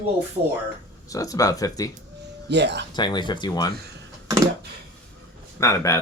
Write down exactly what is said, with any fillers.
two oh four. So that's about fifty. Yeah. Technically fifty-one. Yep. Not a bad